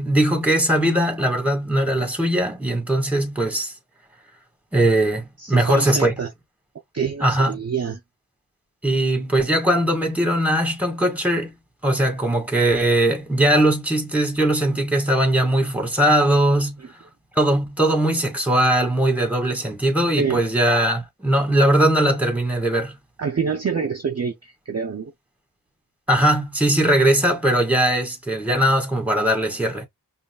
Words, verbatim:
dijo que esa vida, la verdad, no era la suya y entonces, pues, eh, Se mejor se fue. retrata. Ok, no Ajá. sabía. Y pues ya cuando metieron a Ashton Kutcher, o sea, como que ya los chistes yo los sentí que estaban ya muy forzados, todo, todo muy sexual, muy de doble sentido y Sí, pues ya, no, la verdad no la terminé de ver. al final sí regresó Jake, creo, ¿no? Ajá, sí, sí regresa, pero ya este, ya nada más como para darle cierre.